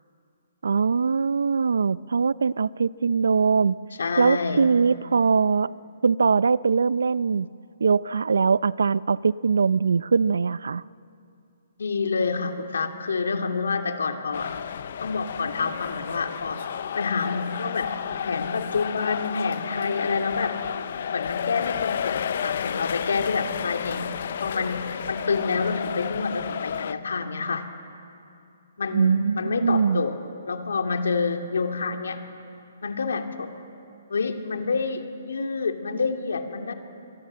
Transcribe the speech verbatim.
อ๋อ เพราะว่าเป็น Office Syndrome ใชแล้วที่ นี้พอคุณปอได้ไปเริ่มเล่นโยคะแล้วอาการ Office Syndrome ดีขึ้นไหมอะคะดีเลยค่ะคุณตั๊กคือด้วยความที่ว่าแต่ก่อนปออะต้องบอกก่อนเท้าความก่อนว่าปอไปหาหมอพวกแบบแผนปัจจุบันแผนไทยอะไรแล้วแบบเหมือนแก้ไม่ตรงจุดค่ะแต่เราไปแก้ที่แบบไทยเองพอมันมันตึงแล้วเราถึงไปที่ว่าเออไปกายภาพเนี้ยค่ะมันอืมันไม่ตอบโจทย์มแล้วพอมาเจอโยคะเนี้ยมันก็แบบเฮ้ยมันได้ยืดมันได้เหยียดมันได้